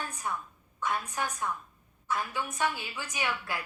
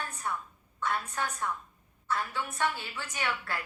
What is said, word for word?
관성, 관서성, 관동성 일부 지역까지